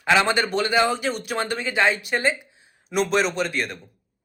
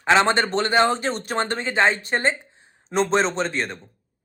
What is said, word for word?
আর আমাদের বলে দেওয়া হোক যে উচ্চ মাধ্যমিকে যা ইচ্ছে লেখ নব্বইয়ের ওপরে দিয়ে দেবো।